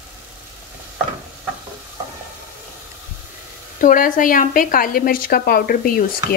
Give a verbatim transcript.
थोड़ा सा यहाँ पे काली मिर्च का पाउडर भी यूज़ किया।